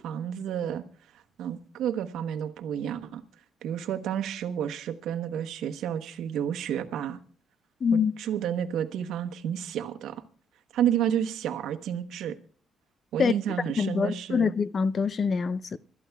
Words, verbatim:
房子，嗯，各个方面都不一样。比如说，当时我是跟那个学校去游学吧，我嗯住的那个地方挺小的，它那地方就是小而精致。我对，印象很深的很多住的是，地方都是那样子。